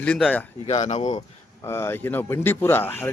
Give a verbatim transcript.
ಇಲ್ಲಿಂದ ಈಗ ನಾವು ಏನೋ ಬಂಡೀಪುರ